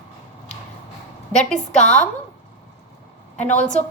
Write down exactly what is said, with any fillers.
that is calm and also